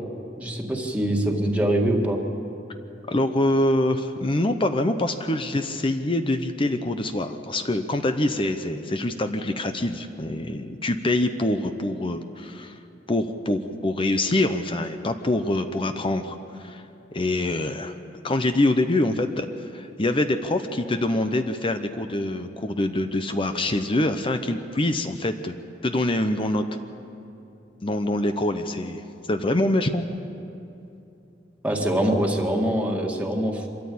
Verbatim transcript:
Je sais pas si ça vous est déjà arrivé ou pas. Alors, euh, non, pas vraiment, parce que j'essayais d'éviter les cours de soir. Parce que, comme tu as dit, c'est, c'est, c'est juste un but lucratif. Et tu payes pour, pour, euh, pour, pour, pour réussir, enfin, et pas pour, euh, pour apprendre. Et euh, comme j'ai dit au début, en fait, il y avait des profs qui te demandaient de faire des cours de, cours de, de, de soir chez eux afin qu'ils puissent, en fait, te donner une bonne note dans, dans l'école. Et c'est, c'est vraiment méchant. Ah, c'est vraiment, ouais, c'est vraiment, euh, c'est vraiment fou.